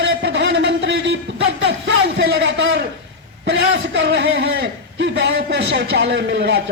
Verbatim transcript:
प्रधानमंत्री जी दस दस साल से लगातार प्रयास कर रहे हैं कि गांव को शौचालय मिलना चाहिए।